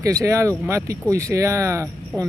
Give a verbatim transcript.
que sea dogmático y sea